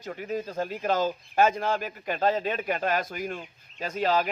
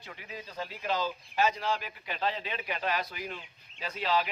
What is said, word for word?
ਛੋਟੀ ਦੀ ਤਸੱਲੀ ਕਰਾਓ। ਇਹ ਜਨਾਬ ਇੱਕ ਘੰਟਾ ਜਾਂ ਡੇਢ ਘੰਟਾ ਹੈ ਸੂਈ ਨੂੰ ਤੇ ਅਸੀਂ ਆ ਗਏ।